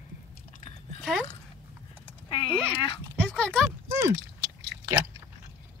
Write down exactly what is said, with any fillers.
Okay. Mm. It's quite good. Mm. Yeah.